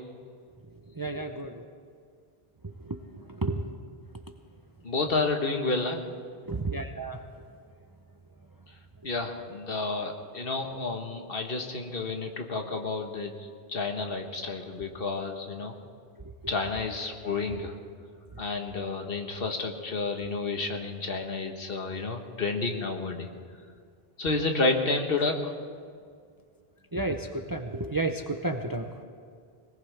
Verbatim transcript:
Yeah, yeah, good. Both are doing well, huh? Yeah, yeah. Yeah, the you know, um, I just think we need to talk about the China lifestyle because you know China is growing and uh, the infrastructure innovation in China is uh, you know trending nowadays. So is it right time to talk? Yeah, it's good time. Yeah, it's good time to talk.